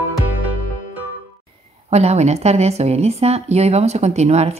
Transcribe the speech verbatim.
Hola, buenas tardes, soy Elisa y hoy vamos a continuar